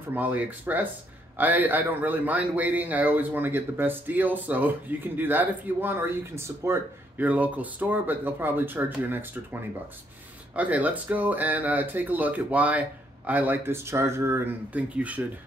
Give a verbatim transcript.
from AliExpress. I, I don't really mind waiting. I always want to get the best deal, so you can do that if you want, or you can support your local store, but they'll probably charge you an extra twenty bucks. Okay, let's go and uh, take a look at why I like this charger and think you should